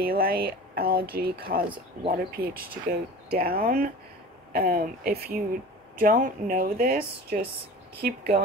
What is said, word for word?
Daylight algae cause water pH to go down. Um, if you don't know this, just keep going.